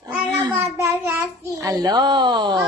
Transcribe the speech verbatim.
Hello.